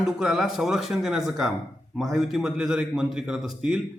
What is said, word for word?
डुकराला संरक्षण देण्याचं काम महायुतीमधले जर एक मंत्री करत असतील